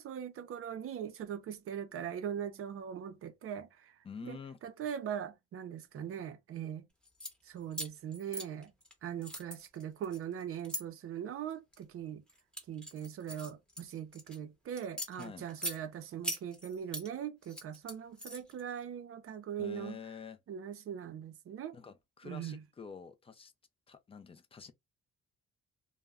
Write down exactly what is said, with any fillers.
そういうところに所属してるから、いろんな情報を持ってて、うで、ーん。例えば、何ですかね、えーそうですね、あの、クラシックで今度何演奏するのって聞い、聞いて、それを教えてくれて、あ、はい。じゃあそれ私も聞いてみるねっていうか、その、それくらいの類のえ話なんですね。ー、なんかクうラシッん。クを足し、た、なんていうんですか、足し、